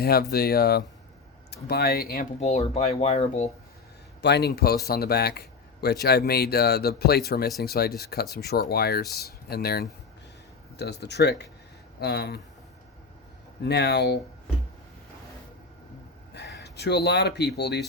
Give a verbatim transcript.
They have the uh, bi-ampable or bi-wireable binding posts on the back, which I've made, uh, the plates were missing, so I just cut some short wires in there and it does the trick. Um, now, to a lot of people, these